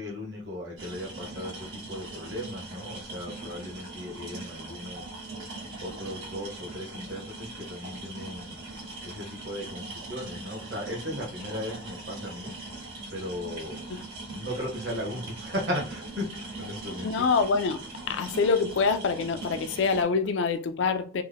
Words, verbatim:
el único al que le haya pasado ese tipo de problemas, ¿no? O sea, probablemente ya hayan algunos otros dos o tres intérpretes que también tienen ese tipo de confusiones, ¿no? O sea, esta es la primera vez que me pasa a mí, pero no creo que sea la última. No, bueno, haz lo que puedas para que no, para que sea la última de tu parte.